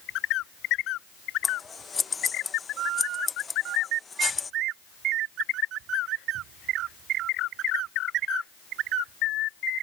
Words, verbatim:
(no speech)